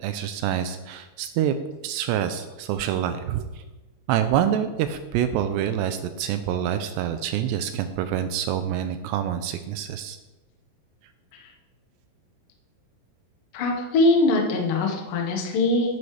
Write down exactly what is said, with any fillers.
exercise, sleep, stress, social life. I wonder if people realize that simple lifestyle changes can prevent so many common sicknesses. Probably not enough, honestly.